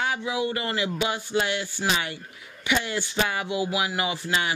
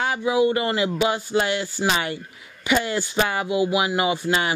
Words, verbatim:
I rode on a bus last night past five oh one North nine